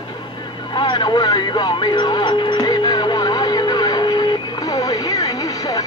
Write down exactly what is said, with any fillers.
How in the world are you gonna meet her? Hey, man, how you doing? Come over here and you said